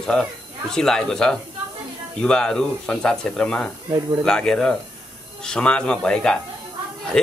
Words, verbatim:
छ खुसी लागेको छ युवाहरू सञ्चार क्षेत्रमा लागेर समाजमा भएका